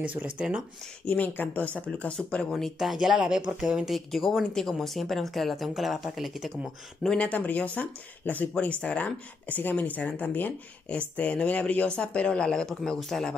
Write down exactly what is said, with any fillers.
de su reestreno y me encantó esta peluca, súper bonita. Ya la lavé porque obviamente llegó bonita y como siempre, nada más que la tengo que lavar para que le quite como, no venía tan brillosa, la subí por Instagram, síganme en Instagram también, este, no venía brillosa, pero la lavé porque me gusta lavar.